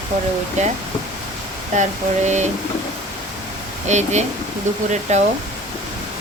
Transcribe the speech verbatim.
পরে ওইটা, তারপরে এই যে দুপুরেরটাও